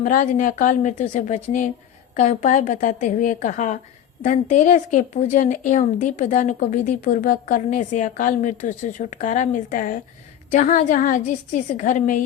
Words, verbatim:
यमराज ने अकाल मृत्यु से बचने का उपाय बताते हुए कहा, धनतेरस के पूजन एवं दीपदान को विधि पूर्वक करने से अकाल मृत्यु से छुटकारा मिलता है। जहाँ जहाँ जिस जिस घर में